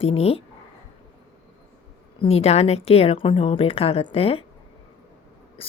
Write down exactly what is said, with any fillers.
ಹಾಕ್ತೀನಿ. ನಿಧಾನಕ್ಕೆ ಎಳ್ಕೊಂಡು ಹೋಗಬೇಕಾಗತ್ತೆ.